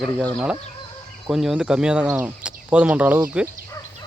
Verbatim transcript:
கிடைக்காதனால கொஞ்சம் வந்து கம்மியாக தான் போதுமான்ற அளவுக்கு